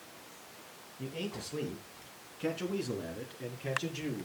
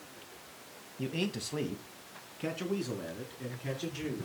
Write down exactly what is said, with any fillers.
You ain't asleep. Catch a weasel at it and catch a Jew.